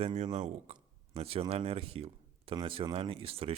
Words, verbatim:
Академію наук, Національний архів та Національний історичний